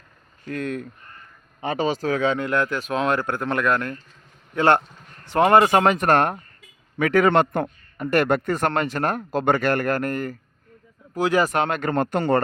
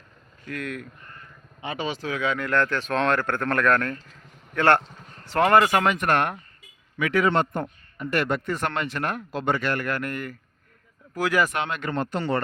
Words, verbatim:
ఈ ఆట వస్తువులు కానీ లేకపోతే స్వామివారి ప్రతిమలు కానీ ఇలా స్వామివారికి సంబంధించిన మెటీరియల్ మొత్తం అంటే భక్తికి సంబంధించిన కొబ్బరికాయలు కానీ పూజా సామాగ్రి మొత్తం కూడా